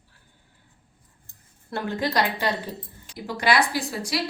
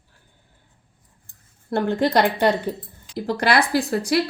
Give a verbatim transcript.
நம்மளுக்கு கரெக்டாக இருக்குது. இப்போ கிராஸ் பீஸ் வச்சு